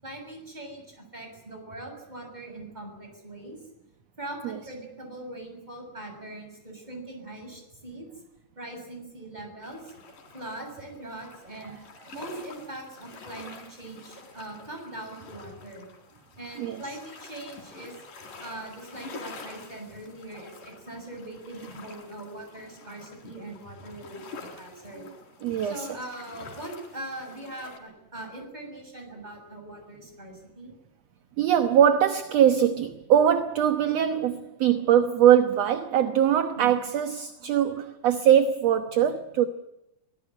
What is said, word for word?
Climate change affects the world's water in complex ways, from Yes. unpredictable rainfall patterns to shrinking ice sheets, rising sea levels, floods and droughts, and most impacts of climate change uh, come down to water. And Yes. climate change is, uh, just like what I said earlier, is exacerbating both uh, water scarcity and water-related hazard. So, Yes. uh, what uh, do you have uh, information about uh, water scarcity? Yeah, water scarcity. Over two billion of people worldwide uh, do not access to a safe water to